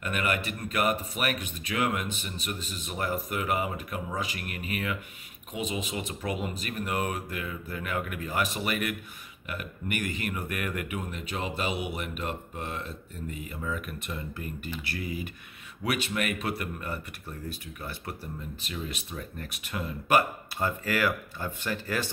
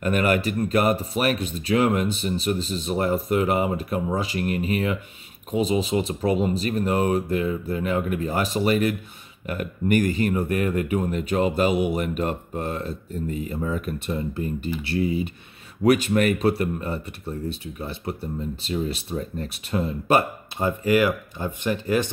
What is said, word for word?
And then I didn't guard the flank as the Germans, and so this has allowed Third Armored to come rushing in here, cause all sorts of problems, even though they're, they're now going to be isolated. Uh, neither here nor there, they're doing their job. They'll all end up uh, in the American turn being D G'd, which may put them, uh, particularly these two guys, put them in serious threat next turn. But I've air, I've sent air